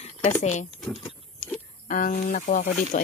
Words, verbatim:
Kasi ang nakuha ko dito ay